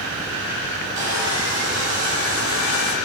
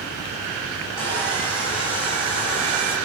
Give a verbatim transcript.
(no speech)